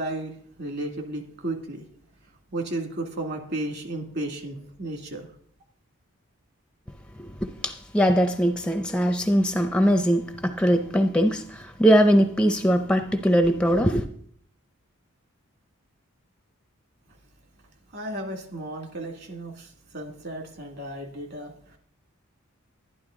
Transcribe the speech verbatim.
relatively quickly, which is good for my page impatient nature. Yeah, that makes sense. I have seen some amazing acrylic paintings. Do you have any piece you are particularly proud of? I have a small collection of sunsets and I did a